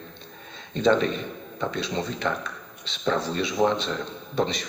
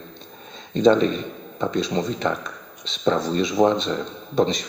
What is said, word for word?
I dalej papież mówi tak: sprawujesz władzę, bądź